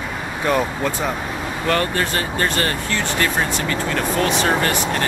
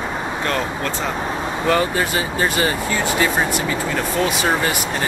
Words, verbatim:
Go. What's up? Well, there's a there's a huge difference in between a full service and a